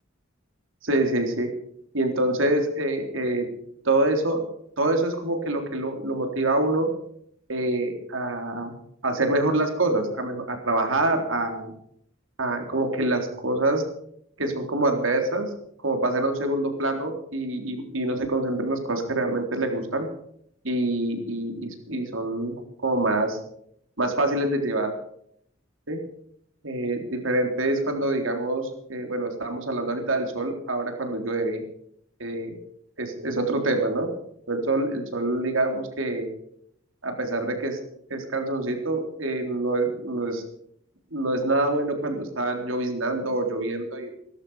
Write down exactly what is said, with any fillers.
Sí, sí, sí. Y entonces eh, eh, todo eso, todo eso es como que lo que lo, lo motiva a uno eh, a, a hacer mejor las cosas, a, mejo- a trabajar, a, a como que las cosas que son como adversas, como pasan a un segundo plano y, y, y uno se concentra en las cosas que realmente le gustan y, y, y- y son como más, más fáciles de llevar. ¿Sí? Eh, diferente es cuando, digamos, eh, bueno, estábamos hablando ahorita del sol, ahora cuando llueve, eh, es, es otro tema, ¿no? El sol, el sol, digamos que a pesar de que es, es cansoncito, eh, no, es, no es no es nada bueno cuando está lloviznando o lloviendo y